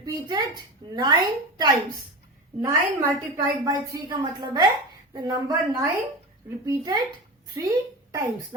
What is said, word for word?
repeated nine times. nine multiplied by three का मतलब है the number nine repeated three times.